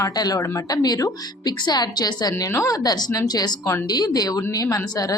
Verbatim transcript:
మాట అనమాట. మీరు పిక్స్ యాడ్ చేశాను నేను, దర్శనం చేసుకోండి, దేవుడిని మనసారా